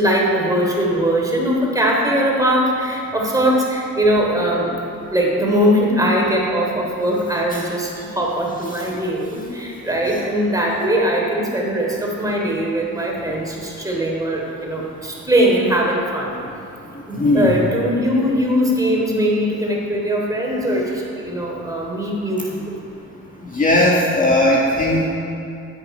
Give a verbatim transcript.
like a virtual version of a cafe or a park of sorts. You know, um, like the moment I get off of work, I will just hop onto my game, right? And that way I can spend the rest of my day with my friends, just chilling or you know, just playing and having fun. Uh, do you use games maybe to connect with your friends or just you know uh, meet new people? Yes, uh, I think